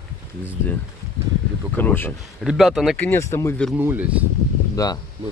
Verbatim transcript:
Везде. Короче, ребята, наконец-то мы вернулись. Да. Мы